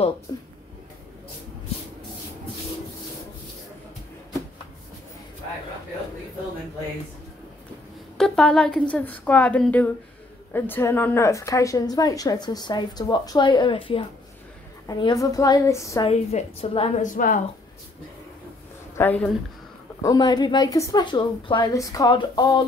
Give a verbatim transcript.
Right, Raphael, are you filming, please? Goodbye, like and subscribe and do and turn on notifications. Make sure to save to watch later. If you have any other playlists, save it to them as well. So you can or maybe make a special playlist called All